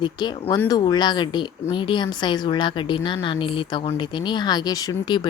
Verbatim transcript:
ಇದಕ್ಕೆ ಒಂದು ಉಳ್ಳಾಗಡ್ಡಿ ಮೀಡಿಯಮ್ ಸೈಜ್ ಉಳ್ಳಾಗಡ್ಡಿನ ನಾನಿಲ್ಲಿ ತೊಗೊಂಡಿದ್ದೀನಿ. ಹಾಗೆ ಶುಂಠಿ